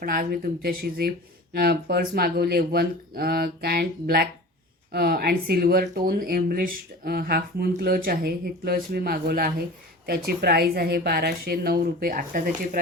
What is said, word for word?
पण आज मी तुमच्याशी जे पर्स मागवले one can't black and silver tone एम्ब्लिश्ड half moon clutch आहे. हे क्लच मी मागवलं आहे. त्याची प्राईस आहे बाराशे नऊ रुपये. आत्ता त्याची प्राईस